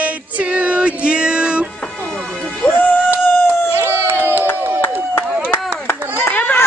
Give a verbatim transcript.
To you. Woo!